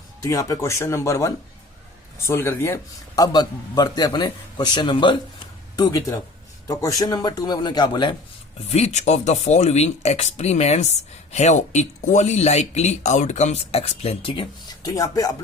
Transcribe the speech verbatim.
तो यहाँ पे क्वेश्चन नंबर वन सोल्व कर दिए। अब बढ़ते अपने क्वेश्चन नंबर टू की तरफ। तो क्वेश्चन नंबर टू में अपने क्या बोला है, which of the following experiments have equally likely outcomes explain. ठीक है, तो यहाँ पे